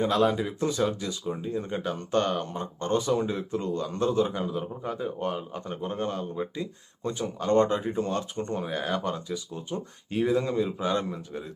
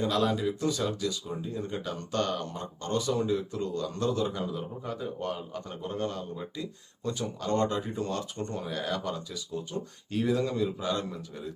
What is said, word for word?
నేను అలాంటి వ్యక్తులు సెలెక్ట్ చేసుకోండి. ఎందుకంటే అంతా మనకు భరోసా ఉండే వ్యక్తులు అందరూ దొరకాలని దొరకరు. కాకపోతే వాళ్ళు అతని గుణగణాలను బట్టి కొంచెం అలవాటు అటు ఇటు మార్చుకుంటూ మనం వ్యాపారం చేసుకోవచ్చు. ఈ విధంగా మీరు ప్రారంభించగలిగితే